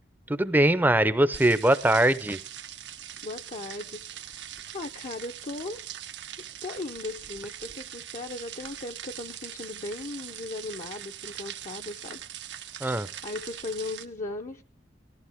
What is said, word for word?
Tudo bem, Mari, e você? Boa tarde. Boa tarde. Ah, cara, eu tô, tô indo, assim, mas pra ser sincera, já tem um tempo que eu tô me sentindo bem desanimada, assim, cansada, sabe? Ah, Aí eu fui fazer uns exames